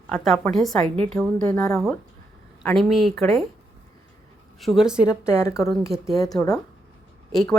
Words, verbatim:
आता आपण हे साईडने ठेवून देणार आहोत आणि मी इकडे शुगर सिरप तयार करून घेते आहे थोडं. एक